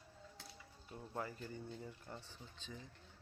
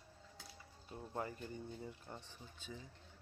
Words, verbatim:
তো বাইকের ইঞ্জিনের কাজ হচ্ছে।